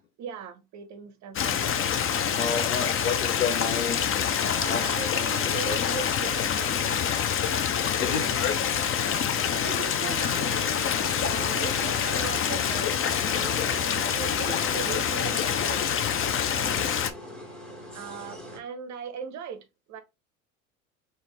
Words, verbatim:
Yeah, painting stuff like that. Now, uh, what is the mind not having without painting? Is it art? Yeah, it's like art, but it's creative. It's very imaginative, uh, and I enjoy it.